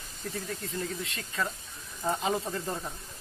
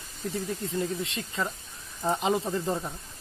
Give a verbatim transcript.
পৃথিবীতে কিছু নেই, কিন্তু শিক্ষার আলো তাদের দরকার।